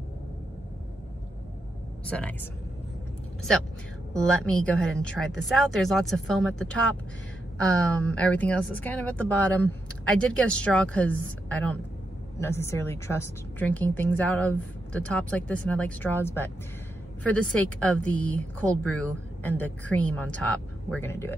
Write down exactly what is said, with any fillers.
So nice. So let me go ahead and try this out. There's lots of foam at the top. Um, everything else is kind of at the bottom. I did get a straw because I don't necessarily trust drinking things out of the tops like this, and I like straws, but for the sake of the cold brew and the cream on top, we're gonna do it.